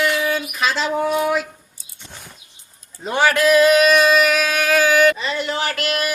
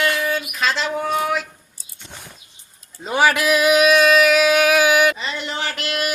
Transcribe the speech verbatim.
খাদা বই লোয়াডে লোয়াডে